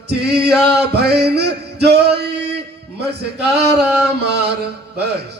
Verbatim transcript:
ચિયા ભાઈને જોઈ મસ્કારા માર બસ.